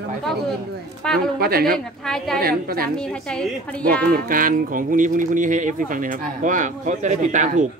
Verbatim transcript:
ก็คือป้ากับลุงจะเล่นแบบทายใจสามีทายใจภรรยาบอกกำหนดการของพรุ่งนี้พรุ่งนี้พรุ่งนี้ให้เอฟซีฟังหน่อยครับเพราะว่าเขาจะได้ติดตามถูก